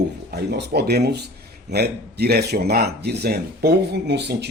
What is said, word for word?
Aí nós podemos, né, direcionar dizendo povo no sentido